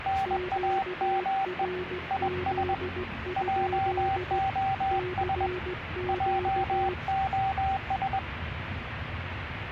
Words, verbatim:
(no speech)